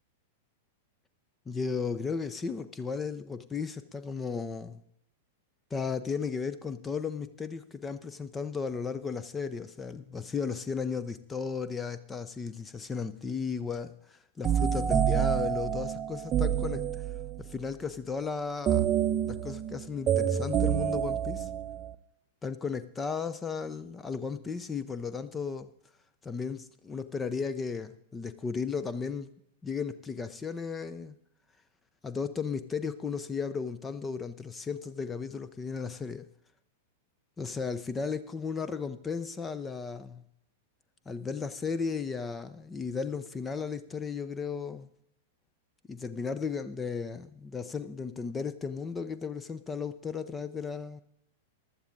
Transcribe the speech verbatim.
Yo creo que sí, porque igual el One Piece está como... Está, tiene que ver con todos los misterios que te van presentando a lo largo de la serie. O sea, el vacío de los cien años de historia, esta civilización antigua, las frutas del diablo, todas esas cosas están conectadas. Al final casi todas la- las cosas que hacen interesante el mundo One Piece están conectadas al, al One Piece y por lo tanto también uno esperaría que al descubrirlo también lleguen explicaciones a todos estos misterios que uno se lleva preguntando durante los cientos de capítulos que tiene la serie. O sea, al final es como una recompensa a la- al ver la serie y, a- y darle un final a la historia, yo creo, y terminar de, de- de hacer, de entender este mundo que te presenta el autor a través de la,